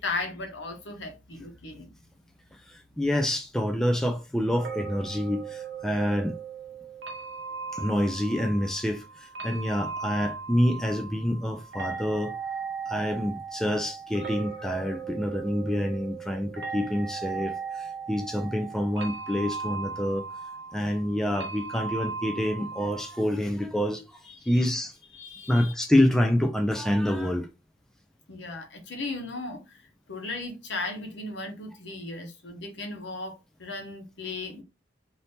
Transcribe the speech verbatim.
tired but also happy. Okay. Yes, toddlers are full of energy and noisy and massive. And yeah, I, me as being a father, I'm just getting tired, you know, running behind him, trying to keep him safe. He's jumping from one place to another, and yeah, we can't even hit him or scold him because he's not still trying to understand the world. Yeah, actually, you know, toddler is child between one to three years, so they can walk, run, play,